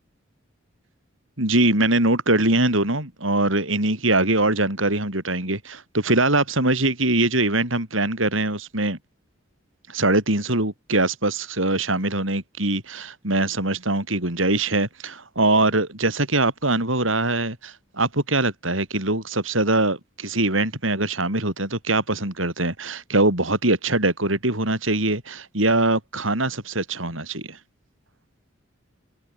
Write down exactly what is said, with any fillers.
जी, मैंने नोट कर लिए हैं दोनों, और इन्हीं की आगे और जानकारी हम जुटाएंगे। तो फिलहाल आप समझिए कि ये जो इवेंट हम प्लान कर रहे हैं उसमें साढ़े तीन सौ लोग के आसपास अ, शामिल होने की मैं समझता हूँ कि गुंजाइश है। और जैसा कि आपका अनुभव रहा है, आपको क्या लगता है कि लोग सबसे ज़्यादा किसी इवेंट में अगर शामिल होते हैं तो क्या पसंद करते हैं? क्या वो बहुत ही अच्छा डेकोरेटिव होना चाहिए, या खाना सबसे अच्छा होना चाहिए?